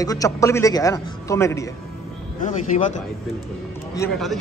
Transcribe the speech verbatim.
देखो चप्पल भी लेके आया ना तो मैकडी है ना भाई, सही बात है। ये बैठा दे